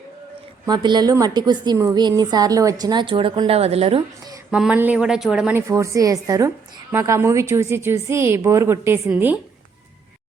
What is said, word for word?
మా పిల్లలు మట్టి కుస్తీ మూవీ ఎన్నిసార్లు వచ్చినా చూడకుండా వదలరు. మమ్మల్ని కూడా చూడమని ఫోర్స్ చేస్తారు. మాకు ఆ మూవీ చూసి చూసి బోర్ కొట్టేసింది.